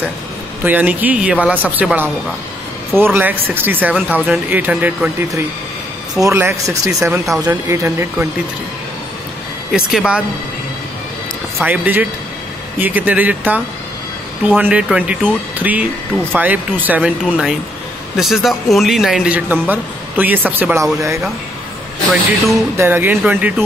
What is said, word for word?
सकते हैं, तो यानी कि ये वाला सबसे बड़ा होगा, four lakh sixty seven thousand eight hundred twenty three four lakh sixty seven thousand eight hundred twenty three. इसके बाद फाइव डिजिट, ये कितने डिजिट था, two hundred twenty two three to five to seven to nine, this is the only nine digit number, तो ये सबसे बड़ा हो जाएगा। Twenty two, then again twenty two,